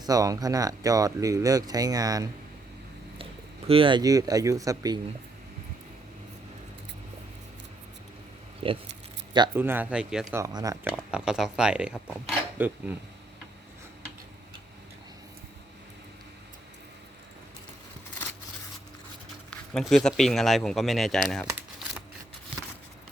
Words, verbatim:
สองขณะจอดหรือเลิกใช้งานเพื่อยืดอายุสปริงจะรุณาใส่เกียร์สองขณะจอดเราก็ต้องใส่เลยครับผมปึ๊บมันคือสปริงอะไรผมก็ไม่แน่ใจนะครับ